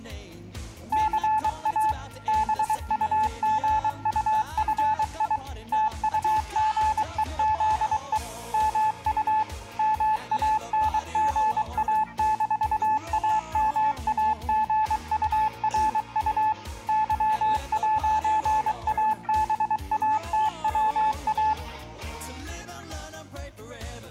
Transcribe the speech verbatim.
name. Midnight calling, it's about to end the second millennium. I'm just gonna party now. I took God up in a ball and let the party roll on, roll on, and let the party roll on, roll on. To live and learn and pray forever,